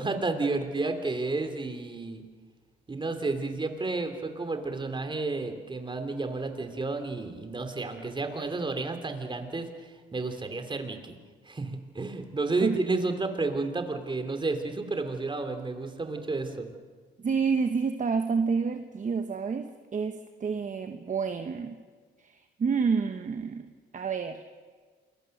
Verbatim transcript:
tan divertida que es y, y no sé, sí, siempre fue como el personaje que más me llamó la atención y, y no sé, aunque sea con esas orejas tan gigantes, me gustaría ser Mickey. No sé si tienes otra pregunta porque no sé, estoy súper emocionado, me, me gusta mucho esto. Sí, sí, sí, está bastante divertido, ¿sabes? Este, bueno. Hmm, a ver.